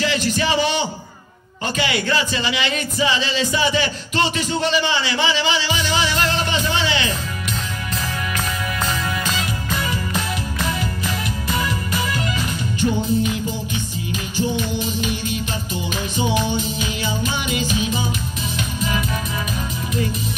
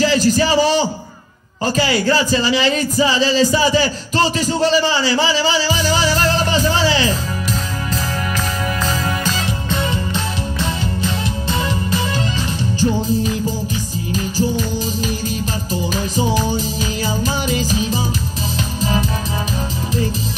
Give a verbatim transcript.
Ci siamo? Ok, grazie alla mia Izza dell'estate. Tutti su con le mani, mani, mani, mani, mani, vai con la base, mani. Giorni, pochissimi giorni, ripartono i sogni, al mare si va.